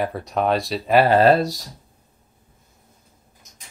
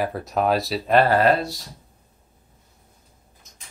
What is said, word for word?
advertise it as